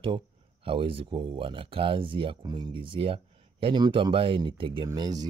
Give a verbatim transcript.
hawezi kuwa na kazi ya kumuingizia. Yani mtu ambaye ni tegemezi